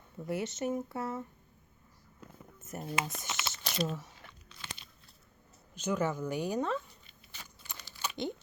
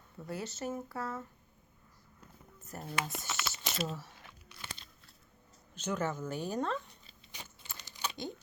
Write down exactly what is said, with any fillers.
вишенька. Це у нас що? Журавлина. І